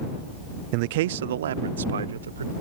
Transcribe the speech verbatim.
In the case of the labyrinth spider, the